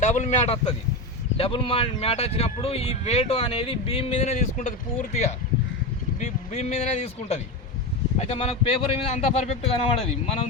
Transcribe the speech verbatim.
Double mat వస్తుంది. Double mat వచ్చినప్పుడు ఈ వెయిట్ అనేది బీమ్ మీదనే తీసుకుంటుంది, పూర్తిగా బీ బీమ్ మీదనే తీసుకుంటుంది. అయితే మనకు పేపర్ మీద అంతా పర్ఫెక్ట్ కనబడది. మనం